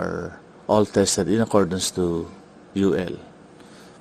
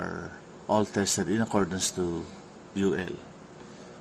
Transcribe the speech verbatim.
are all tested in accordance to U L.